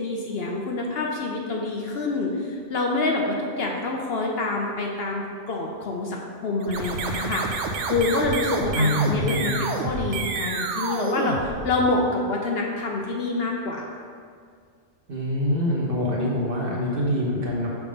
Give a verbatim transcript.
มีเสียงคุณภาพชีวิตเราดีขึ้นเราไม่ได้แบบว่าทุกอย่างต้องคอยตามไปตามกรอบของสังคมอะไรอย่างเงี้ยค่ะคือก็เลยรู้สึกว่าอันนี้เป็นข้อดีของการที่นี่เราว่าเราเราเหมาะกับวัฒนธรรมที่นี่มากกว่าอืมโอ้อันนี้ผมว่าอันนี้ก็ดีเหมือนกันเนาะ